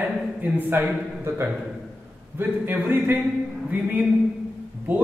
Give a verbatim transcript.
and inside the country. With everything, we mean both